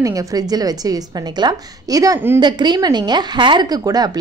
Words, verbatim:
நீங்க ஃப்ரிட்ஜ்ல வச்சு யூஸ் பண்ணிக்கலாம். இத இந்த க்ரீமை நீங்க ஹேருக்கு கூட அப்ளை